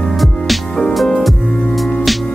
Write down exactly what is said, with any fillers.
(no speech)